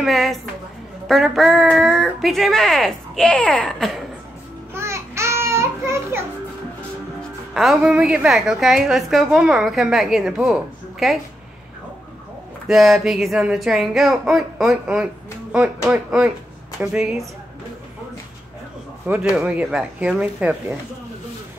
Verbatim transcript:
Mask. Burner burr. P J Mask. Yeah. My oh, when we get back, okay? Let's go one more. We'll come back and get in the pool. Okay? The piggies on the train go. Oink, oink, oink. Oink, oink, oink. The piggies. We'll do it when we get back. Here, let me help you.